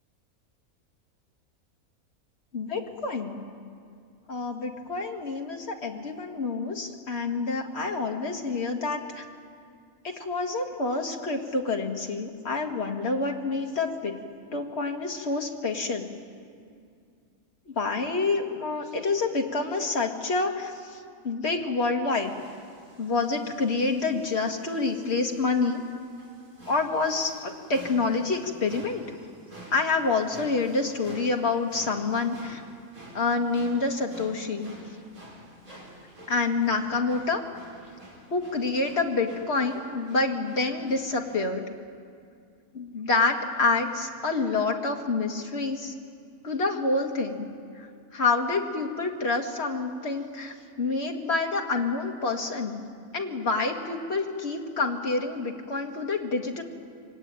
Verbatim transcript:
Bitcoin. Uh, Bitcoin name is that everyone knows, and uh, I always hear that it was the first cryptocurrency. I wonder what made the Bitcoin is so special. Why uh, it has become a, such a big worldwide? Was it created just to replace money, or was a technology experiment? I have also heard a story about someone uh, named the Satoshi and Nakamoto who create a Bitcoin but then disappeared. That adds a lot of mysteries to the whole thing. How did people trust something made by the unknown person? And why people keep comparing Bitcoin to the digital